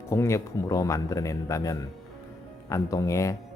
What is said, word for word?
공예품으로 만들어낸다면 안동의